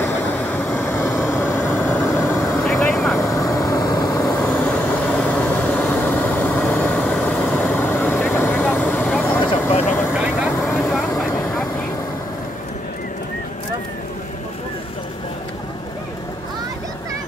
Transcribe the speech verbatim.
Pega aí, Max. Chega, pega a já, já vai ficar engasgado já, vai deixar aqui.